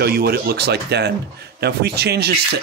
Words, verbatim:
show you what it looks like then. Now if we change this to